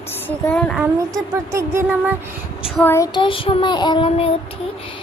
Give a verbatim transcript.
কারণ আমি তো প্রত্যেকদিন আমার ছয়টার সময় অ্যালার্মে উঠি।